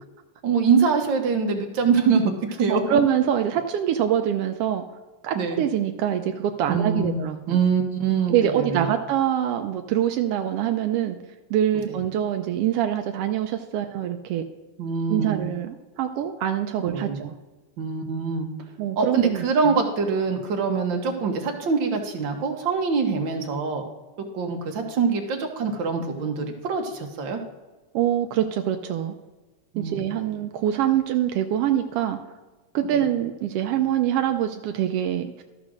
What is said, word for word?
어머 인사하셔야 되는데 늦잠 자면 어 어떡해요? 그러면서 이제 사춘기 접어들면서 네. 까칠해지니까 이제 그것도 안 하게 음. 되더라고요. 음. 근데 이제 어디 네네네. 나갔다 뭐 들어오신다거나 하면은 늘 네. 먼저 인제 인사를 하죠. "다녀오셨어요?" 이렇게 음. 인사를 하고 아는 척을 음. 하죠. 음. 어 어 그런 근데 거는 그런 있어요. 것들은 그러면은 쪼끔 이제 사춘기가 지나고 성인이 되면서 쪼끔 그 사춘기의 뾰족한 그런 부분들이 풀어지셨어요? 어 그렇죠, 그렇죠. 이제 음. 한 고삼 쯤 되고 하니까 네. 그때는 이제 할머니, 할아버지도 되게